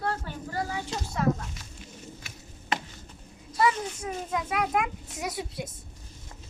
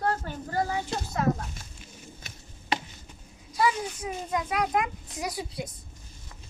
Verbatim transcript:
Korkmayın, buralar çok sağlam. Sonrasında zaten size sürpriz.